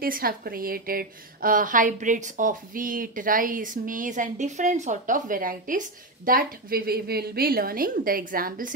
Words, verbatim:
scientists have created uh, hybrids of wheat, rice, maize and different sort of varieties that we, we will be learning the examples